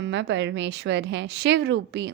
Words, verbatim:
परमेश्वर हैं। शिव रूपी